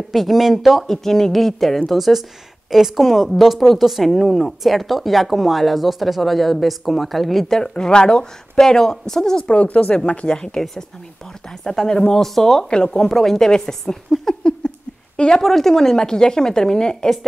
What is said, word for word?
pigmento y tiene glitter, entonces es como dos productos en uno, ¿cierto? Ya como a las dos, tres horas ya ves como acá el glitter raro, pero son de esos productos de maquillaje que dices, no me importa, está tan hermoso que lo compro veinte veces. Y ya por último en el maquillaje me terminé este